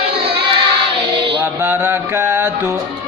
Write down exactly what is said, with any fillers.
wa barakatuh.